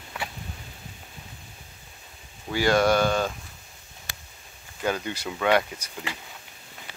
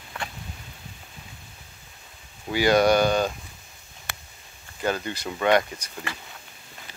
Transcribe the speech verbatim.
We uh, got to do some brackets for the